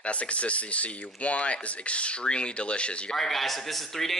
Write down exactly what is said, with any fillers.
That's the consistency you want. It's extremely delicious. All right, guys, so this is three days